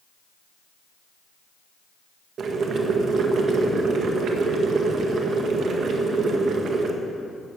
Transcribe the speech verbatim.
(no speech)